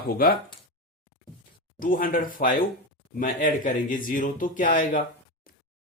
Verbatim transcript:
होगा two hundred five में add करेंगे जीरो तो क्या आएगा